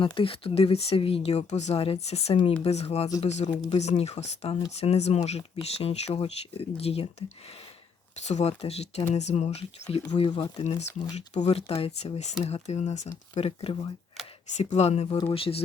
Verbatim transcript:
На тих, хто дивиться відео, позаряться самі, без глаз, без рук, без ніг остануться, не зможуть більше нічого діяти. Псувати життя не зможуть, воювати не зможуть. Повертається весь негатив назад, перекриває. Всі плани ворожі